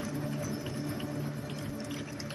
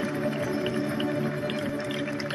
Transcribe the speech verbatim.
(no speech)